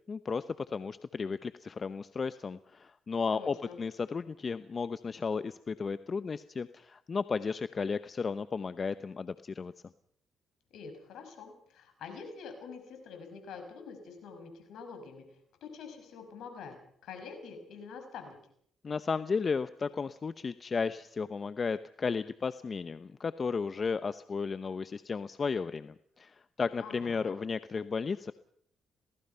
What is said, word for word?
Ну, просто потому, что привыкли к цифровым устройствам. Ну а Мгм. опытные сотрудники могут сначала испытывать трудности, но поддержка коллег все равно помогает им адаптироваться. И это хорошо. А если у медсестры возникают трудности с новыми технологиями, кто чаще всего помогает? Коллеги или наставники? На самом деле, в таком случае чаще всего помогают коллеги по смене, которые уже освоили новую систему в свое время. Так, например, Ага. в некоторых больницах